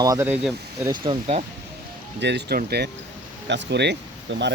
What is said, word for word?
আমাদের এই যে রেস্টুরেন্টটা যে রেস্টুরেন্টে কাজ করে তো